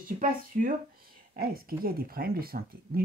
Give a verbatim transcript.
Je ne suis pas sûre. Est-ce qu'il y a des problèmes de santé?